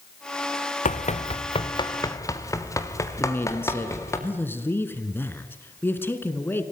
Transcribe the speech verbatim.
The maiden said, "Let us leave him that. We have taken away